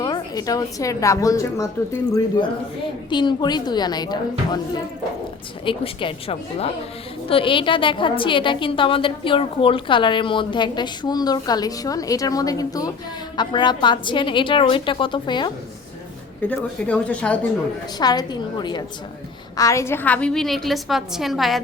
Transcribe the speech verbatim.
এটা হচ্ছে ডাবল, মাত্র তিন ভরি দুই আনা, তিন ভরি দুই আনা এটা অনলি। আচ্ছা, একুশ ক্যারেট সবগুলো। তো এইটা দেখাচ্ছি, এটা কিন্তু আমাদের পিওর গোল্ড কালারের মধ্যে একটা সুন্দর কালেকশন। এটার মধ্যে কিন্তু আপনারা পাচ্ছেন, এটার ওয়েটটা কত ভাইয়া? এটা এটা হচ্ছে সাড়ে তিন ভরি, সাড়ে তিন ভরি। আচ্ছা, আর এই যে হাবিবি নেকলেস পাচ্ছেন ভাইয়া